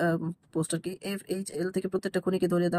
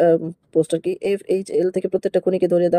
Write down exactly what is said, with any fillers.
poster কি F H L থেকে প্রত্যেকটা খুনিকে ধরিয়ে দেওয়া